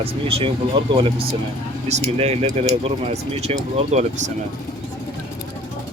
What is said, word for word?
اسمه شيء في الأرض ولا في السماء. بسم الله الذي لا يضر مع اسمه شيء في الأرض ولا في السماء.